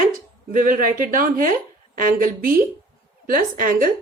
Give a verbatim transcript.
and we will write it down here, angle B plus angle